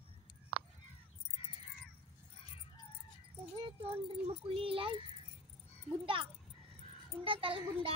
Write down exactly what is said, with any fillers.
Itu dia tuan dan makulilai. Bunda. Bunda tal bunda.